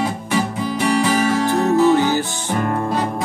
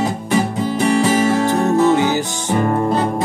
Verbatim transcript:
(no speech)